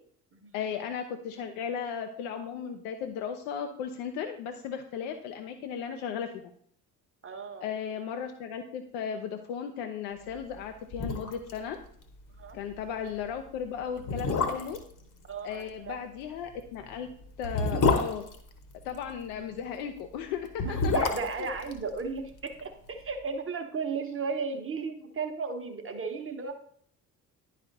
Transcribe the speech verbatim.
آه، انا كنت شغاله في العموم من بدايه الدراسه كول سنتر، بس باختلاف الاماكن اللي انا شغاله فيها. اه. آه، مره اشتغلت في فودافون، كان سيلز، قعدت فيها لمده سنه، اه. كان تبع الراوتر بقى والكلام ده كله. اه آه، عارفاه. بعديها اتنقلت. اه آه، طبعا مزهقينكم. ده انا عايزه اقول لك ان انا كل شويه يجي لي مكالمه ويبقى جاي لي اللي هو